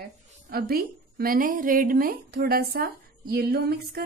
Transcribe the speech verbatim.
अभी मैंने रेड में थोड़ा सा येलो मिक्स कर